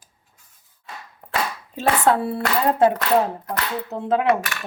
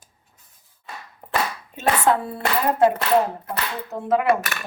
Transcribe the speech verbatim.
ఇలా సన్నగా తరుపుకోవాలి, పప్పు తొందరగా ఉడుకుతుంది.